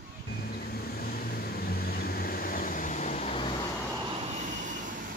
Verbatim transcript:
(no speech)